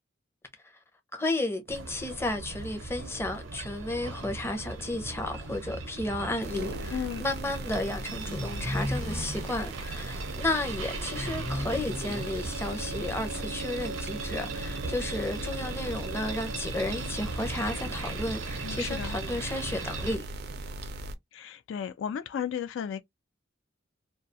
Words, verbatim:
可以定期在群里分享权威核查小技巧或者辟谣案例，嗯，慢慢的养成主动查证的习惯。那也其实可以建立消息二次确认机制，就是重要内容呢，让几个人一起核查再讨论，提升是的，团队筛选能力。对，我们团队的氛围